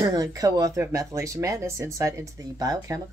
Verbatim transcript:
co-author of Methylation Madness, Insight into the Biochemical